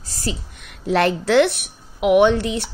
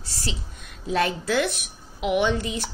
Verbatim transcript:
C. Like this, all these